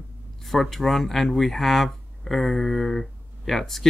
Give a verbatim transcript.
for it to run, and we have uh, yeah, it's